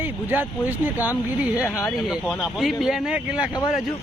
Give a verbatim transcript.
ગુજરાત પોલીસની કામગીરી છે સારી છે. એ બેને કેટલા ખબર હજુ